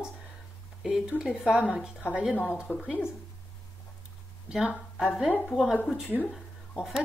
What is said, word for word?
Et toutes les femmes qui travaillaient dans l'entreprise, bien, avaient pour coutume, en fait,